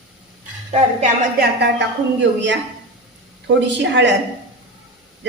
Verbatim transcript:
तर त्यामध्ये आता टाकून घेऊया थोडीशी हळद,